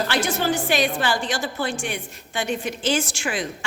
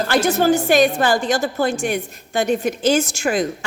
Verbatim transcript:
I just want to say as well, the other point is that if it is true